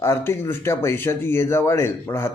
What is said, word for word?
आर्थिकदृष्ट्या पैशाची ये जा वाढेल, पण